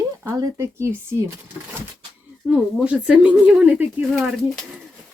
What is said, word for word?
але такі всі, ну, може це мені вони такі гарні.